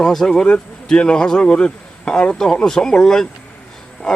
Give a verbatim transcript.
হাসা করে ট্রেনও হাসা করে আর তো হলো সম্বল নাই।